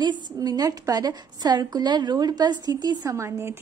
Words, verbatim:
चालीस मिनट पर circular road पर स्थिति सामान्य थी।